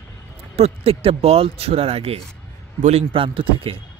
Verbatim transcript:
প্রত্যেকটা বল ছোড়ার আগে বোলিং প্রান্ত থেকে